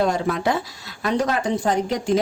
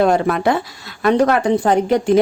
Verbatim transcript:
అనమాట. అందుకు అతను సరిగ్గా తినే